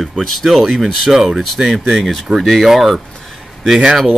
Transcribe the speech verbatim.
But still, even so, that same thing is, they are, they have a